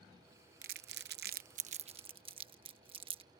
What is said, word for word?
(no speech)